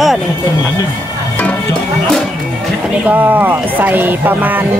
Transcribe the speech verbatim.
นิดนึงอันนี้ก็ใส่ประมาณ